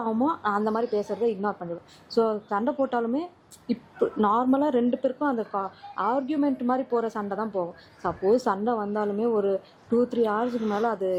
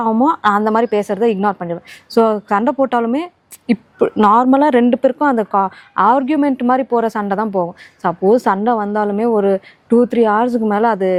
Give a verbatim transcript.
ஆகுமோ அந்த மாதிரி பேசுகிறத இக்னோர் பண்ணிடுவேன். ஸோ சண்டை போட்டாலுமே இப்போ நார்மலாக ரெண்டு பேருக்கும் அந்த கா ஆர்கியூமெண்ட் மாதிரி போகிற சண்டை தான் போகும். சப்போஸ் சண்டை வந்தாலுமே ஒரு டூ த்ரீ ஹவர்ஸுக்கு மேலே அது